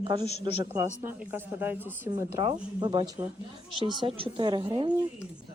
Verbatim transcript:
Кажуть, що дуже класна, яка складається з сіми трав. Ви бачили, шістдесят чотири гривні.